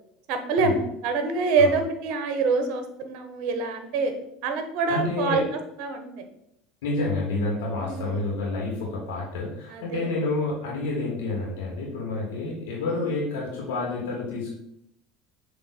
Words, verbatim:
చెప్పలేం. సడెన్‌గా ఏదో ఒకటి ఆ! ఈరోజు వస్తున్నాము ఇలా అంటే ఆళ్ళకి కూడా అంటే కాల్స్ వస్తా ఉంటాయి. నిజంగా అండి. ఇదంతా వాస్తవం. హ్మ్. ఇదొక లైఫ్ ఒక పార్ట్. అంటే అదే. నేను అడిగేదేంటి అనంటే అండి, ఇప్పుడు మనకి ఎవరు ఏ ఖర్చు బాధ్యతలు తీసు